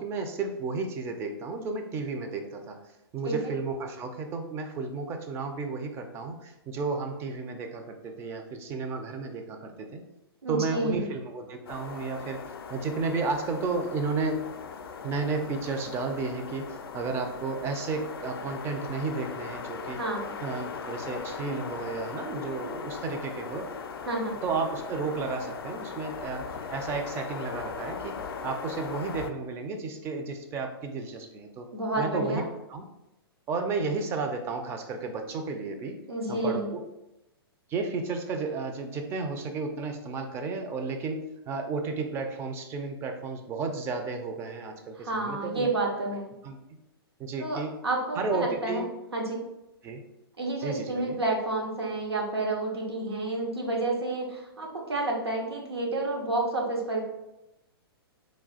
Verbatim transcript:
मैं सिर्फ़ वही चीज़ें देखता हूँ जो मैं टीवी में देखता था। मुझे हुँ, हुँ। फ़िल्मों का शौक है तो मैं फ़िल्मों का चुनाव भी वही करता हूँ, जो हम टीवी में देखा करते थे या फिर सिनेमा घर में देखा करते थे। तो मैं उन्हीं जी। फ़िल्मों को देखता हूँ या फिर जितने भी आजकल तो इन्होंने नए-नए फ़ीचर्स डाल दिए हैं कि अगर आपको ऐसे अ, कंटेंट नहीं देखने हैं जो कि हाँ। अ, थोड़े-से अश्लील हो या है ना, जो उस तरीके के हो, हाँ, तो हाँ। आप उसपे रोक लगा सकते हैं। उसमें अ, ऐसा एक सेटिंग लगा रखा है कि आपको सिर्फ़ वही देखने को मिलेंगे जिसके जिस पे आपकी दिलचस्पी है। तो बहुत मैं तो वही बढ़िया। करता हूँ और मैं यही सलाह देता हूँ ख़ास करके बच्चों के लिए भी अ, बड़ों जी। को ये फ़ीचर्स का ज अ, ज जितने हो सके उतना इस्तेमाल करें और लेकिन अ, ओटीटी प्लेटफ़ॉर्म्स, स्ट्रीमिंग प्लेटफ़ॉर्म्स बहुत ज़्यादा हो गए हैं आजकल के समय में, हाँ, तो ये बात तो है। जी, तो कि आपको हर क्या लगता ओटीटी है हाँ जी। जी। ये जो जी, जी, जी, स्ट्रीमिंग कहिए। प्लेटफ़ॉर्म्स हैं या फिर ओटीटी हैं, इनकी वजह से आपको क्या लगता है कि थिएटर और बॉक्स ऑफ़िस पर